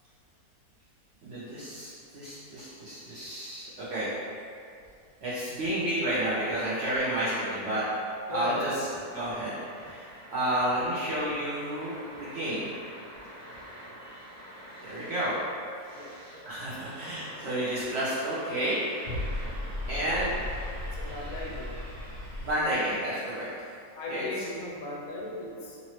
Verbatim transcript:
The, this, this, this, this, this. Okay. It's being big right now because I'm sharing my screen, but I'll just go ahead. Uh, let me show you the game. There we go. So you just press OK. And Bandai game, that's correct. I okay.